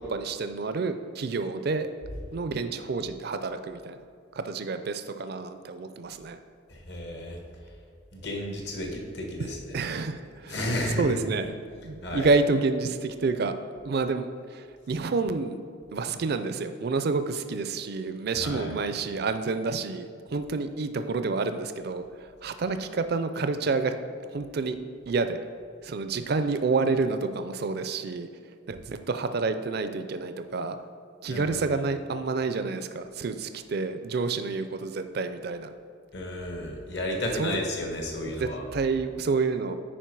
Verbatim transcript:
とかに支店のある企業での現地法人で働くみたいな形がベストかなって思ってますね。へー、現実的ですね。そうですね、はい、意外と現実的というか、まあでも日本は好きなんですよ。ものすごく好きですし、飯もうまいし、はい、安全だし、本当にいいところではあるんですけど、働き方のカルチャーが本当に嫌で、その時間に追われるのとかもそうですし、ずっと働いてないといけないとか、気軽さがない、あんまないじゃないですか。スーツ着て上司の言うこと絶対みたいな。うん、やりたくないですよね、そういうのは。絶対そういうの